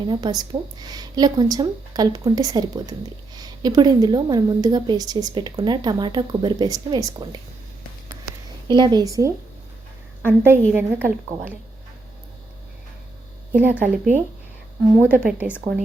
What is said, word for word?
అయినా పసుపు ఇలా కొంచెం కలుపుకుంటే సరిపోతుంది. ఇప్పుడు ఇందులో మనం ముందుగా పేస్ట్ చేసి పెట్టుకున్న టమాటా కొబ్బరి పేస్ట్ని వేసుకోండి. ఇలా వేసి అంతా ఈవెన్గా కలుపుకోవాలి. ఇలా కలిపి మూత పెట్టేసుకొని